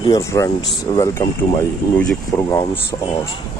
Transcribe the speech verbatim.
Dear friends, welcome to my music programs or